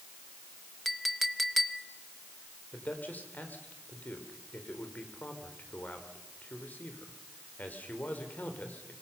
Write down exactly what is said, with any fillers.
The Duchess asked the Duke if it would be proper to go out to receive her, as she was a countess.